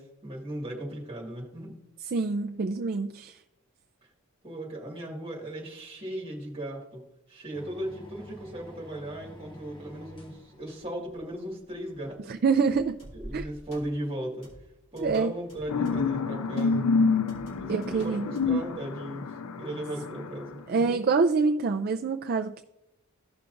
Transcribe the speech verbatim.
mas não dá, é complicado, né? Sim, felizmente. Pô, a minha rua, ela é cheia de gato. Cheia. Todo dia, todo dia que eu saio para trabalhar, eu encontro pelo menos uns. Eu saldo pelo menos uns três gatos. Eles respondem de volta. Pô, dá É, vontade de trazer eles pra casa. Eles eu não podem queria. buscar, tadinhos. Queria levar eles pra casa. É igualzinho então, mesmo caso que